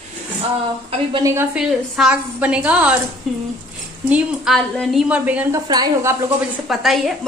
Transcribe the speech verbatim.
आ, अभी बनेगा फिर साग बनेगा और नीम नीम और बैगन का फ्राई होगा। आप लोगों को जैसे पता ही है।